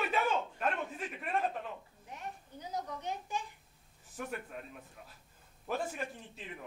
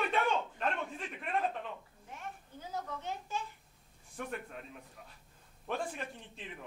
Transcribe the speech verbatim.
いたの。誰も気づいてくれなかったの。で、犬の語源って諸説ありますが、私が気に入っているのは